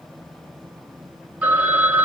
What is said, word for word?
(no speech)